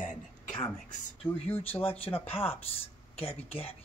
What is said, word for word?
and comics to a huge selection of pops. Gabby Gabby.